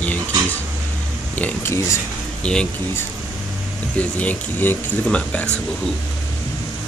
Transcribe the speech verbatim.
Yankees, Yankees, Yankees. Look at this Yankee, Yankees. Look at my basketball hoop.